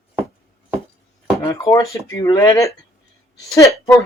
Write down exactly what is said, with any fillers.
And of course, if you let it sit for